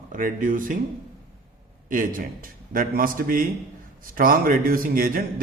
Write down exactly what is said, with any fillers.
reducing agent. That must be strong reducing agent.